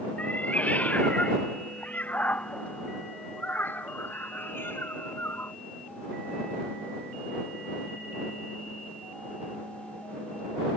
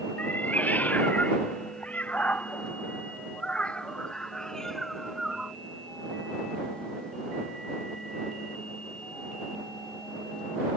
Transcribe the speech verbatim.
(no speech)